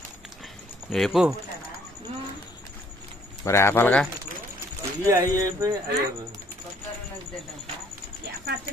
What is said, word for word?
రేపు మరి ఆపాలిగా